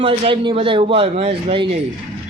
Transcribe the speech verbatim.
અમારી સાઈડ ની બધા ઉભા હોય મહેશભાઈ ને